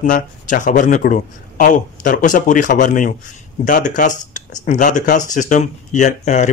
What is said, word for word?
نه چا خبر نه کړو او تر اوسه پورې خبر نه یو. دا د کاسټ دا د کاسټ سیستم یا